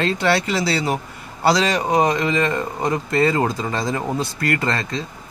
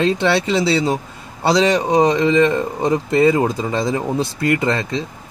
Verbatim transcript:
ഈ ട്രാക്കിൽ എന്ത് ചെയ്യുന്നു, അതിന് ഒരു പേര് കൊടുത്തിട്ടുണ്ട്. അതിന് ഒന്ന് സ്പീഡ് ട്രാക്ക്,